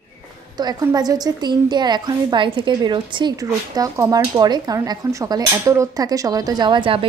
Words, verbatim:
তো এখন বাজে হচ্ছে তিনটে, আর এখন আমি বাড়ি থেকে বেরোচ্ছি একটু রোদটা কমার পরে, কারণ এখন সকালে এত রোদ থাকে, সকালে তো যাওয়া যাবে